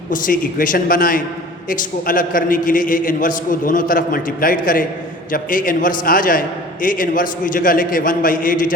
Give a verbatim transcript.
उससे इक्वेशन बनाएं, एक्स को अलग करने के लिए ए इनवर्स को दोनों तरफ मल्टीप्लाइड करें। जब ए इनवर्स आ जाए, ए इनवर्स की जगह लेके वन बाई ए